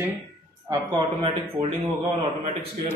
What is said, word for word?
आपका automatic folding होगा और ऑटोमेटिक स्क्वायर